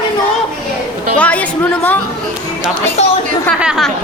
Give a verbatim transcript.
Ano? Guys, mo naman. Tapos. Ito.